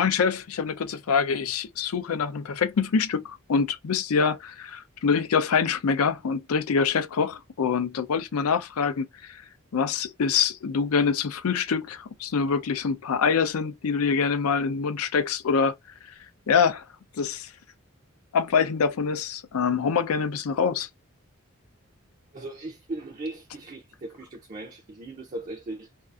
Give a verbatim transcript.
Mein Chef, ich habe eine kurze Frage. Ich suche nach einem perfekten Frühstück und du bist ja ein richtiger Feinschmecker und ein richtiger Chefkoch. Und da wollte ich mal nachfragen, was isst du gerne zum Frühstück? Ob es nur wirklich so ein paar Eier sind, die du dir gerne mal in den Mund steckst oder ja, das Abweichen davon ist. Ähm, hau mal gerne ein bisschen raus. Also ich bin richtig, richtig der Frühstücksmensch. Ich liebe es tatsächlich,